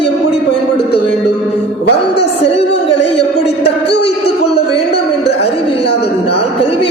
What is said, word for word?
எப்படி பயன்படுத்த வேண்டும், வந்த செல்வங்களை எப்படி தக்க வைத்துக் கொள்ள வேண்டும் என்ற அறிவு இல்லாததினால் கல்வி